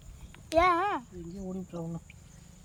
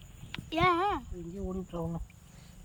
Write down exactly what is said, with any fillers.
ஏன் இங்கே ஓடிட்டு வரணும்.